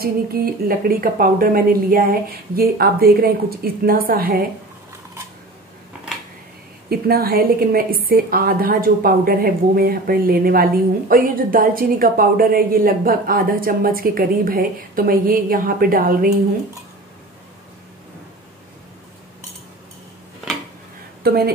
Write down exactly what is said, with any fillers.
चीनी की लकड़ी का पाउडर मैंने लिया है। ये आप देख रहे हैं कुछ इतना सा है, इतना है, लेकिन मैं इससे आधा जो पाउडर है वो मैं यहाँ पर लेने वाली हूँ। और ये जो दालचीनी का पाउडर है ये लगभग आधा चम्मच के करीब है, तो मैं ये यहाँ पे डाल रही हूँ। तो मैंने